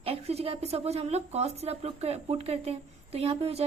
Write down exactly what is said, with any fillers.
x की जगह पे सपोज हम लोग कॉस थीटा पुट करते हैं, तो यहाँ पे हो जाएगा